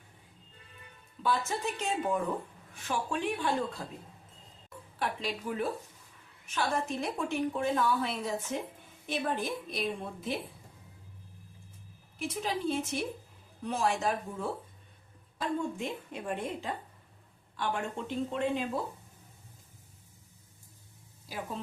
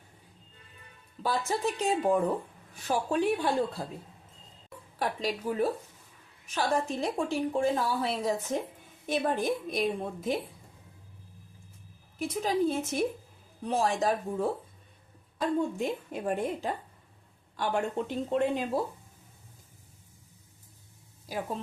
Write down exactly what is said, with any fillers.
বাচ্চা থেকে বড় সকলেই ভালো খাবে। কাটলেটগুলো সাদা তিলে কোটিং করে নেওয়া হয়ে গেছে। এবারে এর মধ্যে কিছুটা নিয়েছি ময়দার গুঁড়ো, তার মধ্যে এবারে এটা আবারও কোটিং করে নেব। এরকম